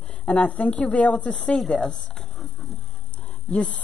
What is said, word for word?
and I think you'll be able to see this. You